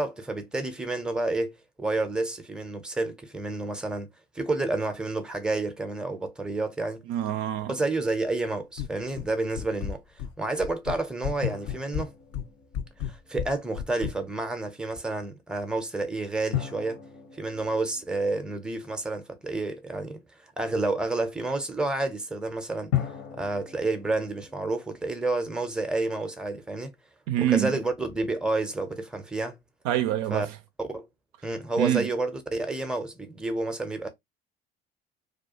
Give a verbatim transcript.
فبالتالي في منه بقى ايه وايرلس، في منه بسلك، في منه مثلا في كل الانواع، في منه بحجاير كمان او بطاريات يعني. هو اه. زيه زي اي ماوس فاهمني، ده بالنسبه للنوع. وعايزك برضه تعرف ان هو يعني في منه فئات مختلفه، بمعنى في مثلا آه، ماوس تلاقيه غالي شويه، في منه ماوس آه، نضيف مثلا فتلاقيه يعني اغلى واغلى، في ماوس اللي هو عادي استخدام مثلا آه، تلاقيه براند مش معروف، وتلاقيه اللي هو ماوس زي اي ماوس عادي فاهمني. وكذلك امم. برضو الدي بي ايز لو بتفهم فيها. ايوه ايوه بفهم. فهو مم، هو زيه امم. برضو زي اي ماوس بتجيبه مثلا بيبقى